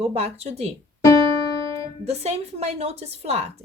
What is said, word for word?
Go back to D. The same if my note is flat.